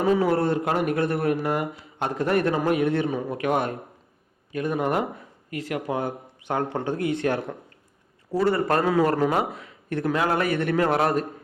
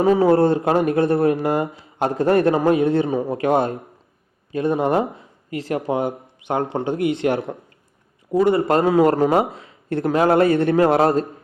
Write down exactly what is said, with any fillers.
பதினொன்று வருவதற்கான நிகழ்வு என்ன, அதுக்கு தான் இதை நம்ம எழுதிடணும். ஓகேவா, எழுதுனா தான் ஈஸியாக பா சால்வ் பண்ணுறதுக்கு ஈஸியாக இருக்கும். கூடுதல் பதினொன்று வரணும்னா இதுக்கு மேலெல்லாம் எதுலேயுமே வராது.